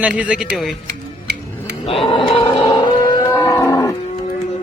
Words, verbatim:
हिचं किती होईल?